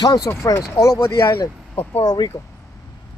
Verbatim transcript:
tons of friends all over the island of Puerto Rico.